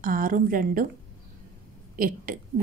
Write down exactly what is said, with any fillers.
ആറും രണ്ടും എട്ട്.